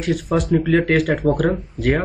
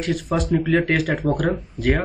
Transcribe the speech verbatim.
Is first nuclear test eight Pokhran. जी हाँ,